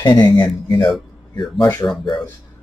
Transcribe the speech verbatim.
pinning and, you know, your mushroom growth.